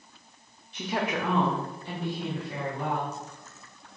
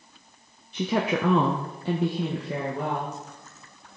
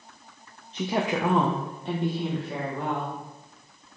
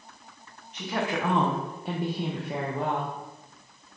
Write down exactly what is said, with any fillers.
She kept her own, and became very well.